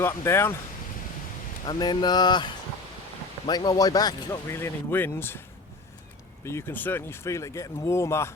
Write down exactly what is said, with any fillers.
up and down, and then uh, make my way back. There's not really any wind, but you can certainly feel it getting warmer